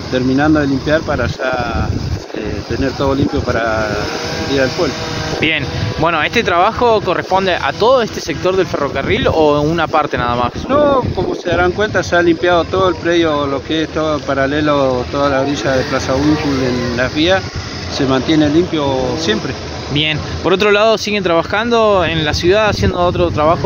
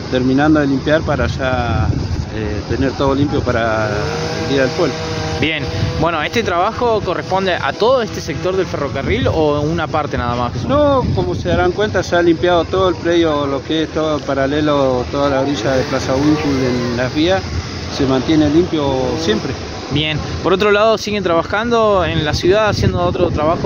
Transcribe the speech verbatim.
terminando de limpiar para ya eh, tener todo limpio para el Día del Pueblo. Bien, bueno, ¿este trabajo corresponde a todo este sector del ferrocarril o una parte nada más? No, como se darán cuenta, se ha limpiado todo el predio, lo que es todo paralelo, toda la orilla de Plaza Winkle en las vías, se mantiene limpio siempre. Bien, por otro lado, ¿siguen trabajando en la ciudad haciendo otro trabajo?